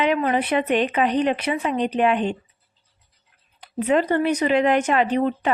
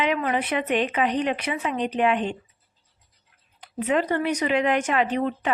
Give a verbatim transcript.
मनुष्याचे काही लक्षण सांगितले आहेत. जर तुम्ही सूर्योदयाच्या आधी उठता